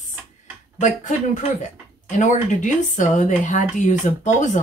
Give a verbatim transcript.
but couldn't prove it. In order to do so, they had to use a boson